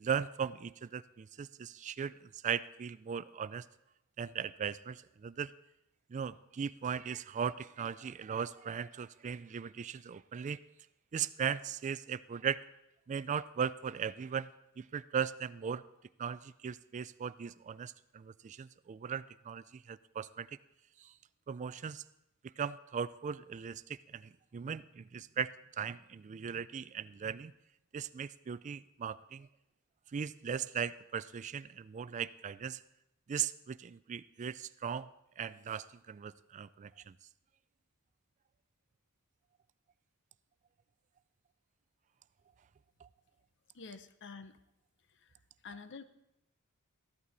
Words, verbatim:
learn from each other means this shared insight feel more honest than the advertisements. Another you know, key point is how technology allows brands to explain limitations openly. This brand says a product may not work for everyone. People trust them more. Technology gives space for these honest conversations. Overall, technology helps cosmetic promotions become thoughtful, realistic, and human. It respects time, individuality, and learning. This makes beauty marketing feels less like persuasion and more like guidance. This which incre- creates strong and lasting convers- uh, connections. Yes, and another